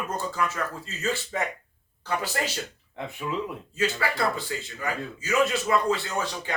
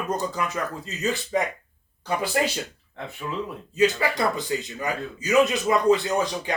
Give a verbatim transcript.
broke a contract with you, you expect compensation. Absolutely. You expect Absolutely. compensation, right? You, you don't just walk away and say, oh, it's okay.